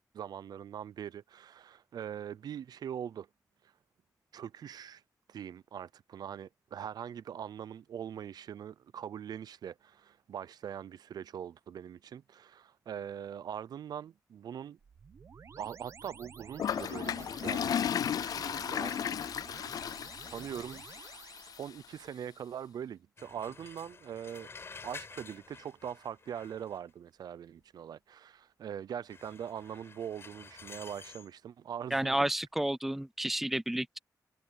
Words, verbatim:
zamanlarından beri e, bir şey oldu. Çöküş diyeyim artık buna, hani herhangi bir anlamın olmayışını kabullenişle başlayan bir süreç oldu benim için. E, ardından bunun hatta bu uzun süre sanıyorum son iki seneye kadar böyle gitti. Ardından e, aşkla birlikte çok daha farklı yerlere vardı mesela benim için olay. E, gerçekten de anlamın bu olduğunu düşünmeye başlamıştım. Ardından... Yani aşık olduğun kişiyle birlikte